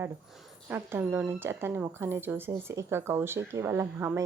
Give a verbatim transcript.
అద్దంలో నుంచి అతని ముఖాన్ని చూసేసి ఇక కౌశికి వాళ్ళ మామయ్య